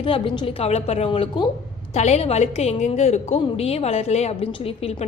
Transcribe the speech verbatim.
இது அப்படின்னு சொல்லி கவலைப்படுறவங்களுக்கும் தலையில் வழுக்க எங்கெங்கே இருக்கோ முடியே வளரலை அப்படின்னு சொல்லி ஃபீல் பண்ண